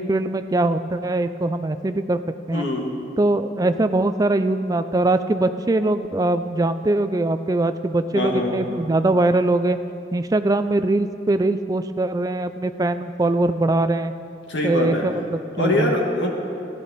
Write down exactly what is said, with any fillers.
Field में क्या होता है, इसको हम ऐसे भी कर सकते हैं। तो ऐसा बहुत सारा यूज में आता है। और आज के बच्चे लोग, आप जानते हो कि आपके आज के बच्चे लोग इतने ज़्यादा वायरल हो गए, इंस्टाग्राम में रील्स पे रील्स पोस्ट कर रहे हैं, अपने फैन फॉलोअर्स बढ़ा रहे हैं। सही तो बात है। ऐसा मतलब चल और रहा यार है। हम